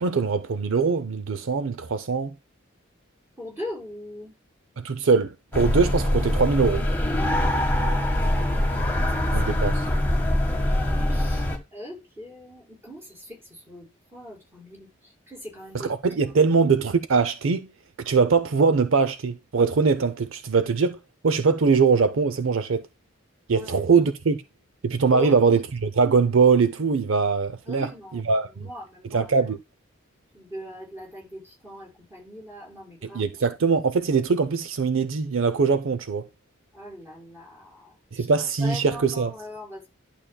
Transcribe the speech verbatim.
Ouais, t'en auras pour mille euros, mille deux cents, mille trois cents, Pour deux ou... à toute seule. Pour deux, je pense qu'il faut compter trois mille euros en dépenses. Ok. Mais comment ça se fait que ce soit trois trois mille? Après, c'est quand même Parce qu'en fait, il y a beaucoup, hein. tellement de trucs à acheter que tu vas pas pouvoir ne pas acheter. Pour être honnête, hein, t'es- tu vas te dire, moi je suis pas tous les jours au Japon, c'est bon, j'achète. Il y a Ouais. trop de trucs. Et puis ton mari va avoir des trucs de Dragon Ball et tout, il va Ah oui, flair, il non, va même moi, même péter un moi. câble. De, de l'attaque des titans et compagnie, là. Non, mais Et- et grave. exactement. En fait, c'est des trucs en plus qui sont inédits. Il y en a qu'au Japon, tu vois. Oh là là. Et c'est pas si Ouais, cher non, que non, ça. ouais, on va